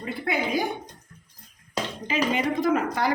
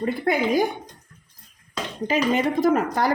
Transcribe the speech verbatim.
ఉడికిపోయింది. అంటే ఇది మెదుపుతున్నా తాలి